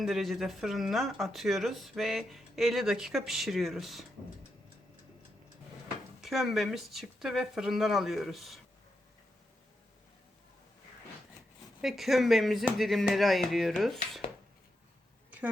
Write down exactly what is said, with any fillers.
derecede fırına atıyoruz ve elli dakika pişiriyoruz. Kömbemiz çıktı ve fırından alıyoruz. Ve kömbemizi dilimlere ayırıyoruz.